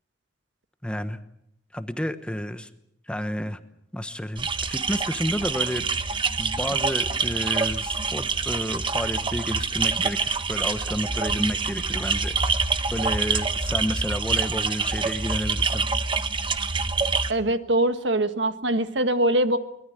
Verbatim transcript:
Yani. Ha bir de e, yani nasıl söyleyeyim? Fitness dışında da böyle bazı e, spor e, faaliyetleri geliştirmek gerekir. Böyle alışkanlıkları edinmek gerekir bence. Böyle sen mesela voleybol gibi bir şeyle ilgilenebilirsin. Evet doğru söylüyorsun. Aslında lisede voleybol